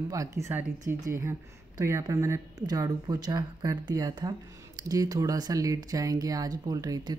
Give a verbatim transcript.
बाकी सारी चीज़ें हैं। तो यहाँ पे मैंने झाड़ू पोछा कर दिया था। ये थोड़ा सा लेट जाएंगे आज बोल रहे थे,